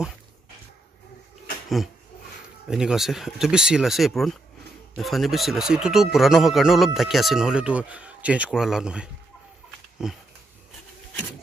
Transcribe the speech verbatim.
হুম এনেকা আছে এটো বি সিল আছে এপ্রন এফানে বি সিল আছে এটো তো পুরানো হওয়ার কারণে অলপ ঢাকি আছে নহলে তো চেঞ্জ করা লা নহয়